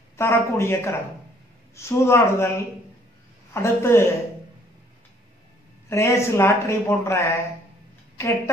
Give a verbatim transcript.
தரக்கூடிய கிரகம். சூதாடுதல், அடுத்து ரேஸ், லாட்டரி போன்ற கெட்ட